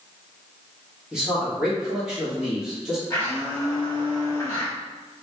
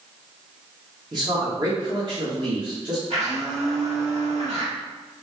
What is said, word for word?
He saw a great collection of leaves just